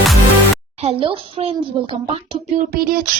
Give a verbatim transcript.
Hello friends, welcome back to Purepedia.